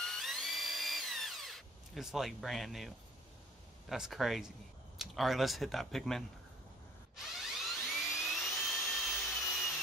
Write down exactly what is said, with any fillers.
It's like brand new. That's crazy. Alright, let's hit that Pikmin.